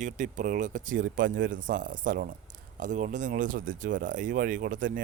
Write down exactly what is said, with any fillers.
ഈ ടിപ്പറുകളൊക്കെ ചീറിപ്പാഞ്ഞ് വരുന്ന സ്ഥലമാണ്. അതുകൊണ്ട് നിങ്ങൾ ശ്രദ്ധിച്ച് വരാം. ഈ വഴി കൂടെ തന്നെ